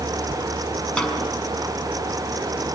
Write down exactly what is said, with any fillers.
(no speech)